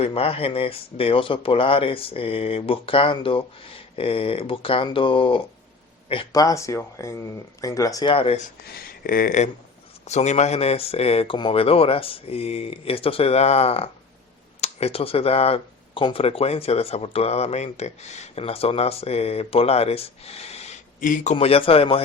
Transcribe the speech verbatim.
imágenes de osos polares eh, buscando, eh, buscando espacio en, en glaciares. Eh, eh, son imágenes eh, conmovedoras, y esto se da, esto se da con frecuencia, desafortunadamente, en las zonas eh, polares. Y como ya sabemos,